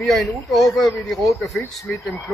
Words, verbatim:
Wie ein U-Ofen wie die rote Fitz mit dem